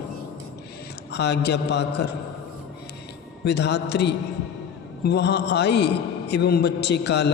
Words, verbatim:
आज्ञा पाकर विधात्री वहाँ आई एवं बच्चे का